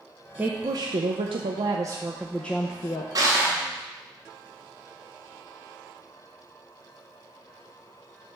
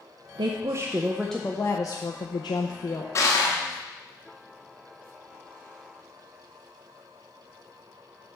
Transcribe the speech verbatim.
They pushed it over to the latticework of the jump field.